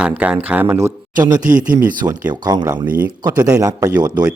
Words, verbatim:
ผ่านการค้ามนุษย์เจ้าหน้าที่ที่มีส่วนเกี่ยวข้องเหล่านี้ก็จะได้รับประโยชน์โดย